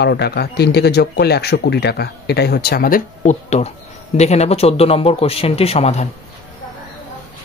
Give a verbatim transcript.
বারো টাকা, তিনটেকে যোগ করলে একশো কুড়ি টাকা। এটাই হচ্ছে আমাদের উত্তর। দেখে নেব চোদ্দ নম্বর কোশ্চেনটির সমাধান।